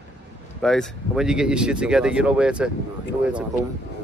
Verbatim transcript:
Right, and when you get your shit together, you know where to, you know where to come.